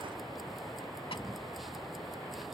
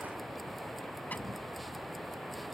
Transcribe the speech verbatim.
(no speech)